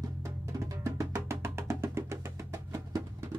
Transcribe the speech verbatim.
(no speech)